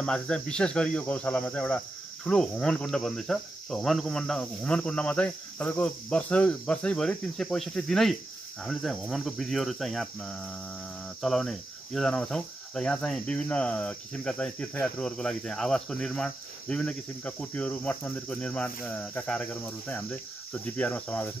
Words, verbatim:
माथि चाहिँ विशेष गरी यो गौशालामा चाहिँ एउटा ठुलो होमन कुण्ड बन्दैछ। त्यो होमन कुण्ड होमन कुण्डमा चाहिँ तपाईँको वर्ष वर्षैभरि तिन सय पैँसठी दिनै हामीले चाहिँ होमनको विधिहरू चाहिँ यहाँ चलाउने योजनामा छौँ र यहाँ चाहिँ विभिन्न किसिमका चाहिँ तीर्थयात्रुहरूको लागि चाहिँ आवासको निर्माण, विभिन्न किसिमका कुटीहरू, मठ मन्दिरको निर्माणका कार्यक्रमहरू चाहिँ हामीले त्यो डिपिआरमा समावेश